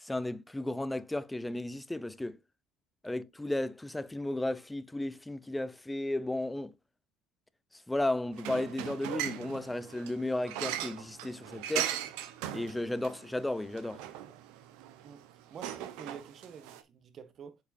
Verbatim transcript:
c'est un des plus grands acteurs qui ait jamais existé parce qu'avec tout la toute sa filmographie, tous les films qu'il a fait, bon, on voilà, on peut parler des heures de lui, mais pour moi, ça reste le meilleur acteur qui ait existé sur cette terre. Et je j'adore j'adore, oui, j'adore. Moi, je trouve qu'il y a quelque chose avec DiCaprio.